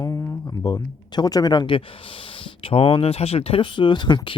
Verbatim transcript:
한번 최고점이라는 게 저는 사실 테조스는